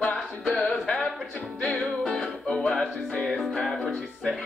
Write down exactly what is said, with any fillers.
Why she does half what you do, or why she says half what she says.